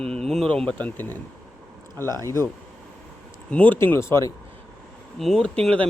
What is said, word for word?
ಮುನ್ನೂರ ಒಂಬತ್ತು ಅಂತೀನಿ ಅಲ್ಲ ಇದು ಮೂರು ತಿಂಗಳು ಸಾರಿ ಮೂರು ತಿಂಗಳದ